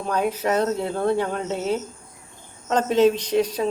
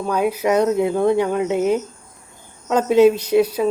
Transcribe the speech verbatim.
മായി ഷെയർ ചെയ്യുന്നത് ഞങ്ങളുടെ വളപ്പിലെ വിശേഷങ്ങൾ.